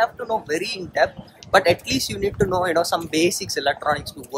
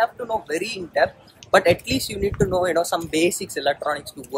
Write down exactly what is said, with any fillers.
have to know very in depth, but at least you need to know, you know, some basics electronics to work.